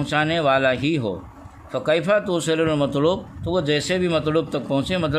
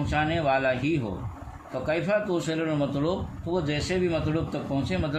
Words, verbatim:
पहुँचाने वाला ही हो। तो कैफ़ा तूसिलुल मतलूब, तो वो जैसे भी मतलूब तक पहुँचे, मतलब